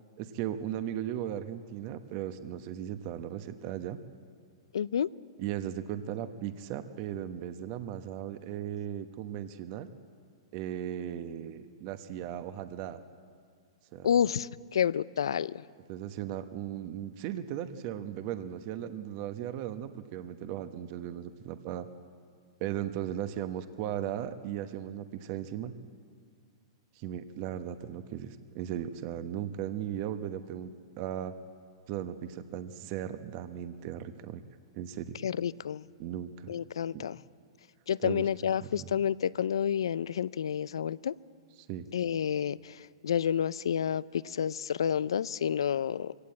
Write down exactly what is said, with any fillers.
Es que un amigo llegó de Argentina, pero no sé si se te da la receta de allá. Ujú. Y esa se cuenta la pizza, pero en vez de la masa eh, convencional, eh, la hacía hojaldrada. O sea, Uf, qué brutal. entonces hacía una, un, un- sí, literal, hacía, bueno, no hacía, la- no la hacía redonda porque obviamente los hojaldre muchas veces no se presta para, pero entonces la hacíamos cuadrada y hacíamos una pizza encima. Jimé, la verdad te enloqueces, en serio, o sea, nunca en mi vida volveré a preguntar a probar una pizza tan cerdamente rica, oiga, en serio, Qué rico. nunca. Me encanta. Yo también Estamos, allá, justamente cuando vivía en Argentina y esa vuelta, sí, eh, ya yo no hacía pizzas redondas, sino